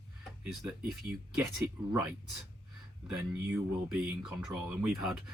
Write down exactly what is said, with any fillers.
is that if you get it right, then you will be in control. And we've had